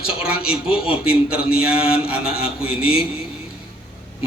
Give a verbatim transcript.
Seorang ibu, oh pinter nian anak aku ini